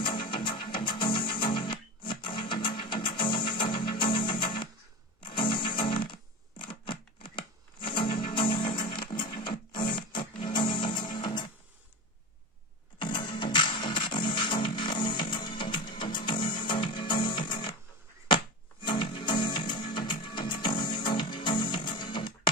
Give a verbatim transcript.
(no speech)